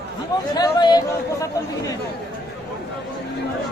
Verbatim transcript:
জীবন শেষ ভাই পঁচাত্তর ডিগ্রি